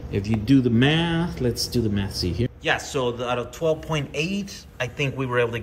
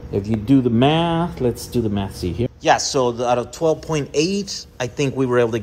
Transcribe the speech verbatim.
If you do the math, let's do the math. See here. Yeah, so the, out of twelve point eight, I think we were able to